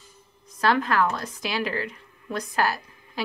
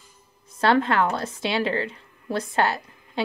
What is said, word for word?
Somehow a standard was set